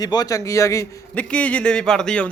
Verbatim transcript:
ਬਹੁਤ ਚੰਗੀ ਹੈਗੀ ਨਿੱਕੀ ਜਿਹੀ ਲੇਵੀ ਪੜਦੀ ਆਉਂਦੀ